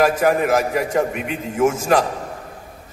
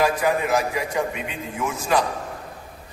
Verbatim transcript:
आणि राज्याच्या विविध योजना